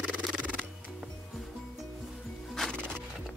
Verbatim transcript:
(no speech)